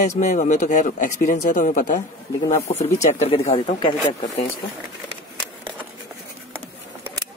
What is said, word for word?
इसमें हमें तो खैर एक्सपीरियंस है तो हमें पता है, लेकिन मैं आपको फिर भी चेक करके दिखा देता हूँ कैसे चेक करते हैं इसको।